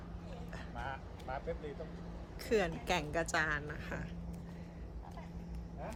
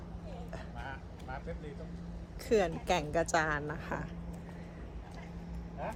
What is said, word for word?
มามาเพชรบุรีเขื่อนแก่งกระจานนะคะ